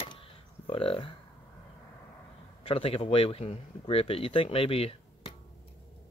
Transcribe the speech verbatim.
But uh, I'm trying to think of a way we can grip it. You think maybe